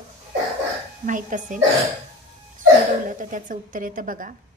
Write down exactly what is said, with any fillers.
माहीत असेल सोडवलं तर त्याचं उत्तर येतं बघा